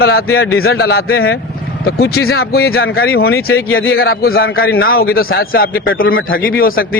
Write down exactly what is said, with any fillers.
चलाते हैं, डीजल डलाते हैं, तो कुछ चीज़ें आपको ये जानकारी होनी चाहिए कि यदि अगर आपको जानकारी ना होगी तो शायद से आपके पेट्रोल में ठगी भी हो सकती है।